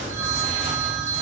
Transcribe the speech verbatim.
(no speech)